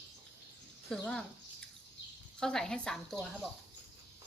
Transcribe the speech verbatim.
คือว่าเขาใส่ให้สามตัวเขาบอก